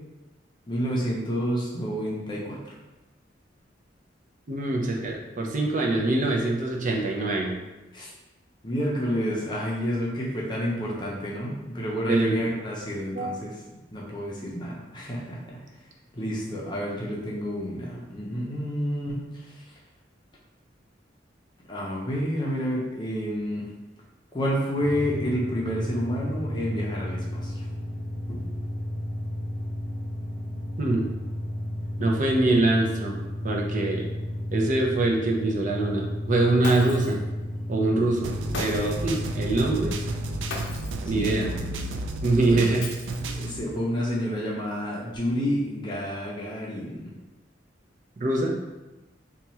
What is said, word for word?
mil novecientos noventa y cuatro. Mm, cerca, por cinco años, mil novecientos ochenta y nueve. Miércoles, ay, eso que fue tan importante, ¿no? Pero bueno, yo ni había nacido, entonces no puedo decir nada. Listo, a ver, yo le tengo una. Mm, A ver, a ver, a ver. em, ¿cuál fue el primer ser humano en viajar al espacio? Mm, No fue Neil Armstrong, porque ese fue el que pisó la luna. Fue una rusa o un ruso, pero mm, el nombre, ni idea. Ni idea. Ese fue una señora llamada Yuri Gagarin. ¿Rusa?